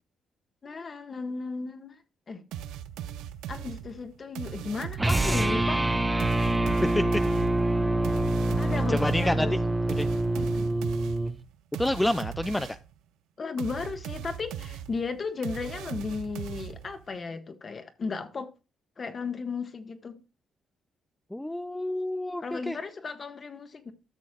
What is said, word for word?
Na na na na na na, eh, I'm just a sit to you, eh, gimana? Kok gini, Pak? Ada Coba nih Kak nanti. Udah. Itu lagu lama atau gimana Kak? Lagu baru sih, tapi dia tuh genrenya lebih apa ya itu kayak nggak pop kayak country musik gitu. Oh, Kalau oke Bang oke. Gifaris suka country musik nggak?